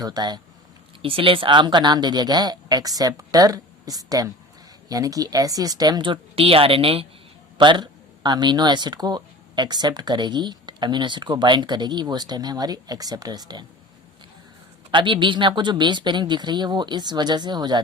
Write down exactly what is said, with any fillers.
होता है, इसलिए इस आर्म का नाम दे दिया गया है एक्सेप्टर स्टेम, यानी कि ऐसी स्टेम जो टीआरएनए पर अमीनो एसिड को एक्सेप्ट करेगी, अमीनो एसिड को बाइंड करेगी, वो स्टेम है हमारी एक्सेप्टर स्टेम। अब ये बीच में आपको जो बेस पेयरिंग दिख रही है वो इस वजह से हो जाती है